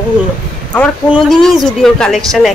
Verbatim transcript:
আমার কোনোদিনই জুডিওর কালেকশন